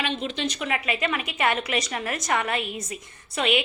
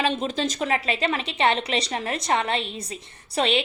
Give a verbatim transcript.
మనం గుర్తుంచుకున్నట్లయితే మనకి క్యాలిక్యులేషన్ అనేది చాలా ఈజీ. సో ఏ